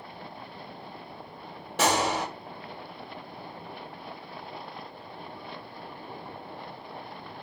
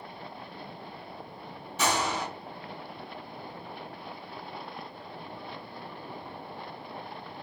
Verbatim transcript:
(no speech)